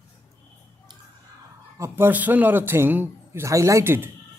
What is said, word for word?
A person or a thing is highlighted